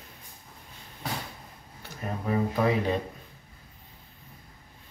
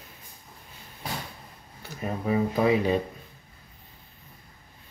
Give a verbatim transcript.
Ayan po yung toilet.